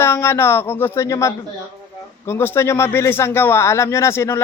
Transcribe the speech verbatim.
ang ano, kung gusto niyo mab- kung gusto niyo mabilis ang gawa, alam niyo na sino